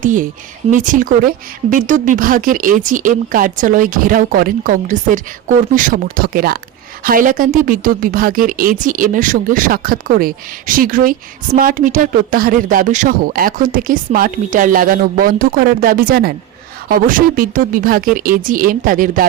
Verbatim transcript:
দিয়ে মিছিল করে বিদ্যুৎ বিভাগের এজিএম কার্যালয় ঘেরাও করেন কংগ্রেসের কর্মী সমর্থকেরা। হাইলাকান্দি বিদ্যুৎ বিভাগের এজিএম এর সঙ্গে সাক্ষাৎ করে শীঘ্রই স্মার্ট মিটার প্রত্যাহারের দাবি সহ এখন থেকে স্মার্ট মিটার লাগানো বন্ধ করার দাবি জানান। অবশ্যই বিদ্যুৎ বিভাগের এজিএম তাদের